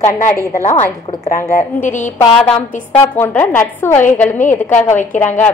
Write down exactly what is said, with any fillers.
கண்ணாடி இதெல்லாம் வாங்கி கொடுக்குறாங்க. முந்திரி, பாதாம், பிஸ்தா போன்ற நட்ஸ் வகைகளுமே எதுக்காக வைக்கிறாங்க